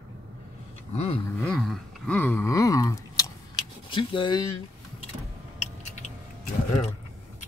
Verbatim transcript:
Mmm, mmm, mmm. Cheat day. Yeah, yeah.